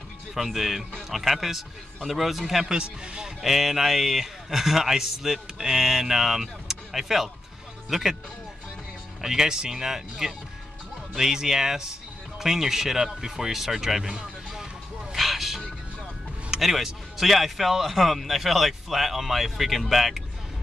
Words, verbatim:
from the on campus, on the roads on campus, and I I slipped and um, I fell. Look at, have you guys seen that? Get lazy ass. Clean your shit up before you start driving. Gosh. Anyways, so yeah, I fell. Um, I fell like flat on my freaking back.